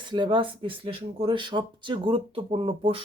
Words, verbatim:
syllabus বিশ্লেষণ করে সবচেয়ে গুরুত্বপূর্ণ প্রশ্ন